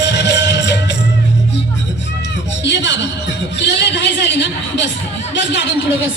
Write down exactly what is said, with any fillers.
ये बाबा तुला लय घाई झाली ना बस बस बाबा पुढे बस